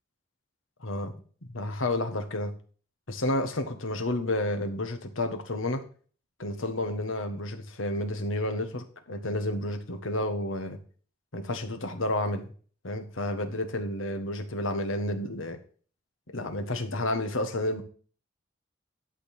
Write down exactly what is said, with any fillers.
اه، هحاول احضر كده. بس انا اصلا كنت مشغول بالبروجكت بتاع دكتور منى. كانت طالبه مننا بروجكت في ميديسين نيورال نتورك، ده لازم بروجكت وكده، وما ينفعش انتوا تحضروا عملي. فاهم؟ فبدلت ال- البروجكت بالعمل، لان ال- لا، ما ينفعش امتحان عملي فيه اصلا.